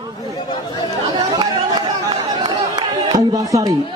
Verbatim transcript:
Ayu Bangsari